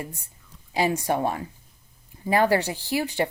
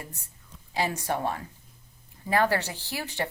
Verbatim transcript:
and so on. Now there's a huge difference